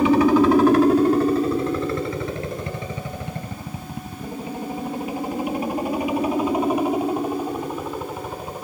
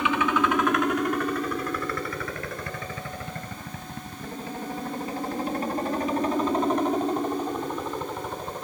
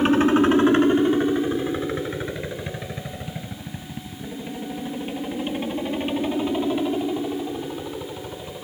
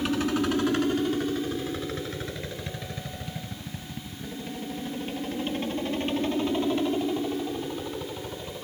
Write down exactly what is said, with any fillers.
(no speech)